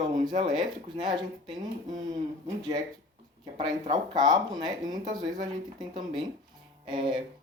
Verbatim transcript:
violões elétricos, né, a gente tem um, um, um jack que é para entrar o cabo, né, e muitas vezes a gente tem também é,